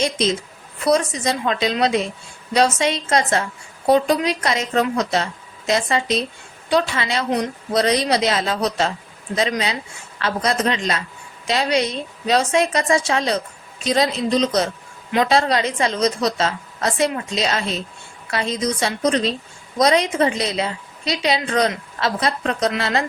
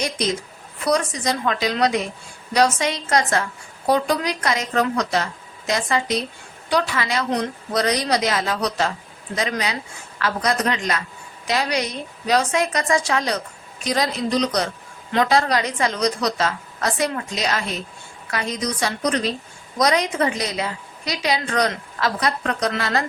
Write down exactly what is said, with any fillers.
येथील four season हॉटेलमध्ये व्यावसायिकाचा कौटुंबिक कार्यक्रम होता. त्यासाठी तो ठाण्याहून वरळीमध्ये आला होता. दरम्यान अपघात घडला. त्यावेळी व्यावसायिकाचा चालक किरण इंदुलकर मोटार गाडी चालवत होता असे म्हटले आहे. काही दिवसांपूर्वी वरळीत घडलेल्या हिट अँड रन अपघात प्रकरणानंतर